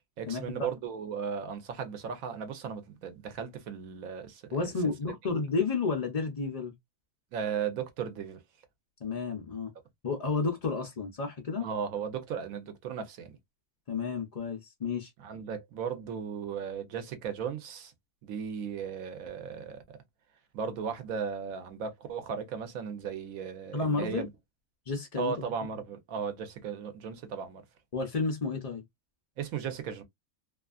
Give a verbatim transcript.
اكس سمعت مين بقى. برضو آه، انصحك بصراحه. انا بص انا بت- دخلت في ال- الس- هو اسمه السلسله دكتور دي. ديفل ولا دير ديفل؟ آه، دكتور ديفل. تمام اه. هو هو دكتور اصلا صح كده؟ اه هو دكتور دكتور نفساني. تمام كويس ماشي. عندك برضو آه، جيسيكا جونز دي آه، برضو واحده عندها قوه خارقه مثلا زي آه، تبع ان هي. مارفل؟ جيسيكا اللي اه انت طبعا بتقول- مارفل، اه جيسيكا جونز تبع مارفل. هو الفيلم اسمه ايه طيب؟ اسمه جيسيكا جونز.